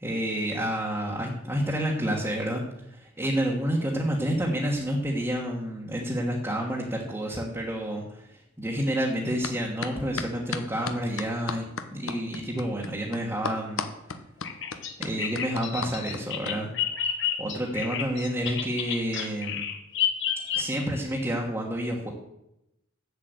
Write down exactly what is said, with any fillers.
eh, a, a- a estar en la clase, ¿verdad? En algunas que otras materias también así nos pedían encender la cámara y tal cosa, pero yo generalmente decía, no, profesor, no tengo cámara ya, y, y tipo, bueno, ellos me dejaban, eh, ellos me dejaban pasar eso, ¿verdad? Otro tema también era que siempre así me quedaba jugando videojuegos.